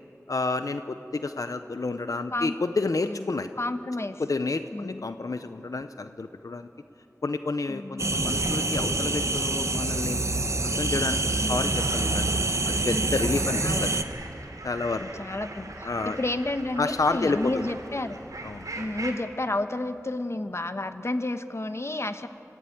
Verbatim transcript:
ఆహ్, నేను కొద్దిగా సరిహద్దుల్లో ఉండడానికి కాం కొద్దిగా నేర్చుకున్నా ఇప్పుడు. కాంప్రమైజ్. కొద్దిగా నేర్చుకొని హ్మ్. కాంప్రమైజ్‌గా ఉండడానికి, సరిహద్దులు పెట్టుకోవడానికి కొన్ని కొన్ని హ్మ్. కొంత మనుషులకి అవతల వ్యక్తులు మనల్ని అర్థం చేయడానికి సారీ చెప్పడం చూడండి. అది పెద్ద రిలీఫ్ అనిపిస్తది. చాలా వరకు. చాలా పెద్ద ఆ! ఇప్పుడేంటంటే ఆ అండి, శాంతి మీరు ఎళ్ళిపోతుంది. జెప్పారు. అవును. హ్మ్. మీరు జెప్పారు అవతల వ్యక్తులని నేను బాగా అర్థం చేసుకొని, అశ